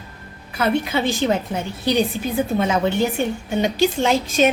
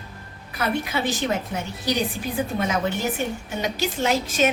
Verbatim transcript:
खावी खावीशी वाटणारी ही रेसिपी जर तुम्हाला आवडली असेल तर नक्कीच लाईक शेअर